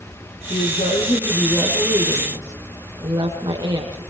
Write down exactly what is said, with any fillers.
He was very busy. He was like a reader. He lost my aunt.